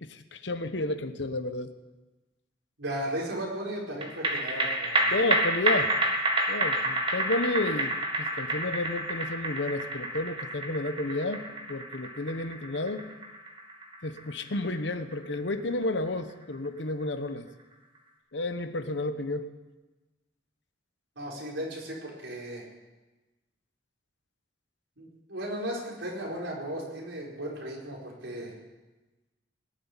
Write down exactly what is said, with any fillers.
Y se escucha muy bien la canción, la verdad. La de ese Bad Bunny también fue genial. Toda la calidad. Bad Bunny, sus canciones realmente no son muy buenas, pero todo lo que está generado con I A, porque lo tiene bien entrenado, se escucha muy bien, porque el güey tiene buena voz, pero no tiene buenas rolas. En mi personal opinión. No, sí, de hecho sí, porque... Bueno, no es que tenga buena voz, tiene buen ritmo, porque...